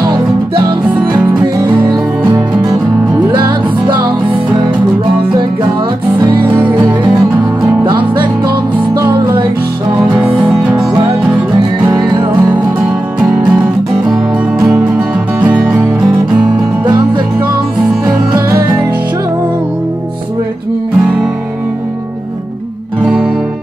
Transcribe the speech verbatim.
(no speech)